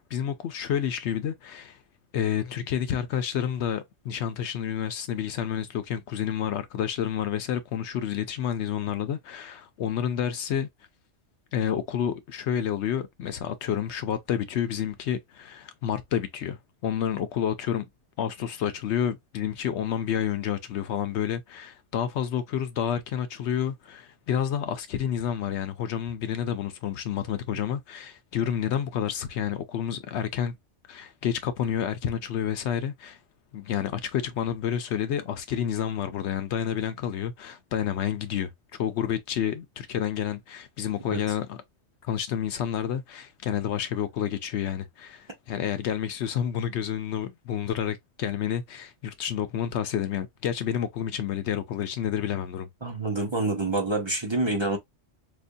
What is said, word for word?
Bizim okul şöyle işliyor bir de. Ee, Türkiye'deki arkadaşlarım da Nişantaşı Üniversitesi'nde bilgisayar mühendisliği okuyan kuzenim var, arkadaşlarım var vesaire, konuşuyoruz, iletişim halindeyiz onlarla da. Onların dersi e, okulu şöyle oluyor. Mesela atıyorum Şubat'ta bitiyor, bizimki Mart'ta bitiyor. Onların okulu atıyorum Ağustos'ta açılıyor, bizimki ondan bir ay önce açılıyor falan böyle. Daha fazla okuyoruz, daha erken açılıyor. Biraz daha askeri nizam var yani. Hocamın birine de bunu sormuştum, matematik hocama. Diyorum neden bu kadar sık, yani okulumuz erken geç kapanıyor, erken açılıyor vesaire. Yani açık açık bana böyle söyledi. Askeri nizam var burada, yani dayanabilen kalıyor, dayanamayan gidiyor. Çoğu gurbetçi, Türkiye'den gelen, bizim okula Evet. gelen tanıştığım insanlar da genelde başka bir okula geçiyor yani. Yani eğer gelmek istiyorsan bunu göz önünde bulundurarak gelmeni, yurt dışında okumanı tavsiye ederim. Yani gerçi benim okulum için böyle, diğer okullar için nedir bilemem durum. Anladım, anladım. Vallahi bir şey diyeyim mi? İnan